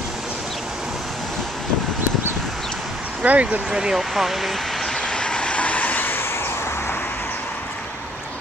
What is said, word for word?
Very good video quality.